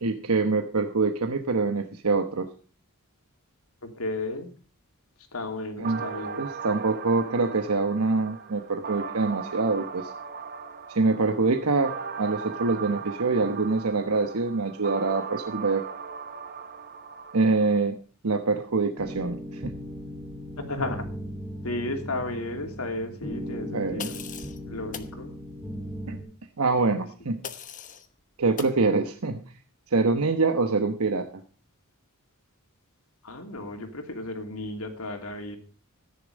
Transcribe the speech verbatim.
y que me perjudique a mí, pero beneficia a otros. Ok, está bueno, está bien. Pues tampoco creo que sea una, me perjudique demasiado, y pues si me perjudica, a los otros los beneficio y a algunos será agradecido y me ayudará a resolver eh, la perjudicación. Sí, está bien, está bien, sí, tiene sentido. Eh, Lógico. ah, bueno, ¿qué prefieres? ¿Ser un ninja o ser un pirata? Ah, no, yo prefiero ser un ninja toda la vida.